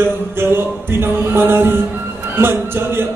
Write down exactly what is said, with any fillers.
Pinang Manali Mancalia